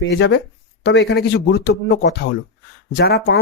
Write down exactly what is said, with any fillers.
পেয়ে যাবে। তবে এখানে কিছু গুরুত্বপূর্ণ কথা হলো, যারা